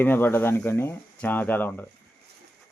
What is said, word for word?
మీద పడ్డదానికని చాలా తేడా ఉంటుంది.